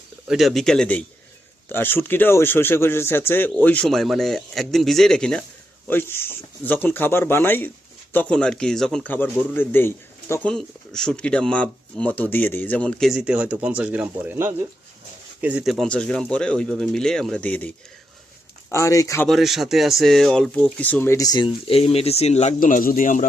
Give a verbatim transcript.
ওইটা বিকালে দেই। আর শুটকিটাও ওই সরিষা খৈলের সাথে ওই সময় মানে একদিন ভিজেই রাখি না, ওই যখন খাবার বানাই তখন আর কি, যখন খাবার গরুরে দেই তখন শুটকিটা মাপ মতো দিয়ে দিই, যেমন কেজিতে হয়তো পঞ্চাশ গ্রাম পরে না, যে কেজিতে পঞ্চাশ গ্রাম পরে ওইভাবে মিলে আমরা দিয়ে দিই। আর এই খাবারের সাথে আছে অল্প কিছু মেডিসিন, এই মেডিসিন লাগতো না যদি আমরা